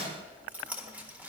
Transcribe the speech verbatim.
(no speech)